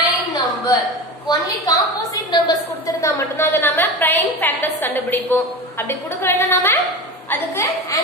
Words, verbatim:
prime number. Only composite numbers கொடுத்திருந்தா மட்டும் தான் நாம prime factors கண்டுபிடிப்போம். அப்படி கொடுக்கலனா நாம அதுக்கு